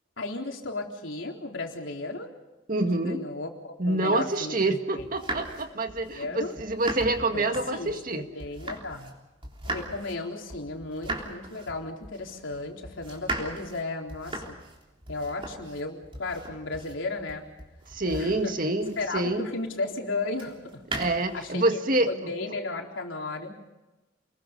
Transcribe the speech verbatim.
Ainda Estou Aqui, o brasileiro, que Uhum. ganhou o Não melhor filme assisti. Mas se estrangeiro. você se você Não recomenda, eu vou assiste, é assistir. bem legal. Recomendo sim, é muito, muito legal, muito interessante. A Fernanda Torres é, nossa, é ótimo. Eu, claro, como brasileira, né, Sim, sim, esperava que o sim. filme tivesse ganho. É, Achei que ele foi você bem melhor que a Nora.